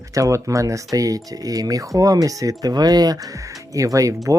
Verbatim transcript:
Хоча от в мене стоїть і Mi Home, і Світ ТВ, і Wavebox.